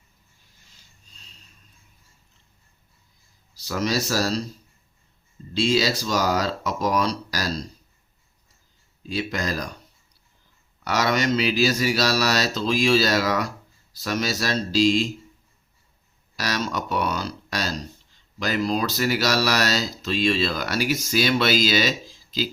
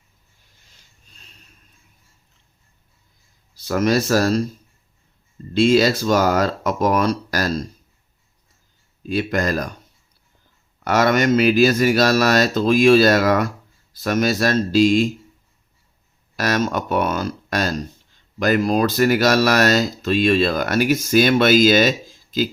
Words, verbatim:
Summation D x bar upon N, ये पहला। अगर हमें मीडियन से निकालना है तो ये हो जाएगा summation D M upon N. भाई मोड से निकालना है तो ये हो जाएगा, यानी कि सेम भाई है कि